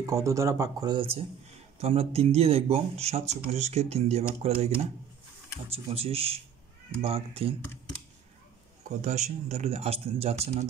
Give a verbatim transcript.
কত দ্বারা ভাগ করা যাচ্ছে। তো আমরা তিন দিয়ে দেখব সাতশো পঁচিশকে তিন দিয়ে ভাগ করা যায় কিনা। সাতশো পঁচিশ ভাগ তিন কত আসে, তাহলে আসতে যাচ্ছে না,